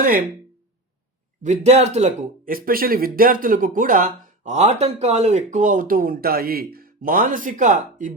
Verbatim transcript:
విద్యార్థులకు ఎస్పెషల్లీ విద్యార్థులకు కూడా ఆటంకాలు ఎక్కువ అవుతూ ఉంటాయి. మానసిక